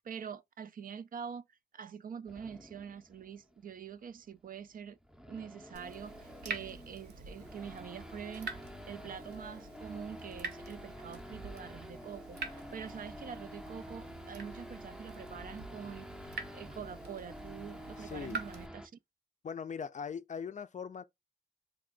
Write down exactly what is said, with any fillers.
Pero al fin y al cabo, así como tú me mencionas, Luis, yo digo que sí puede ser necesario que, es- eh, que mis amigas prueben el plato más común que es el pescado frito con arroz de coco. Pero sabes que el arroz de coco, hay muchas personas que lo preparan con eh, Coca-Cola. ¿Tú lo preparas Sí. normalmente así? Bueno, mira, hay, hay una forma